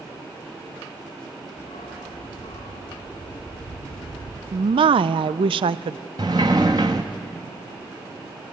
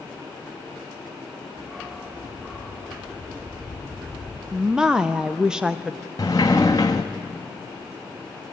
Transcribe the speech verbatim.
My, I wish I could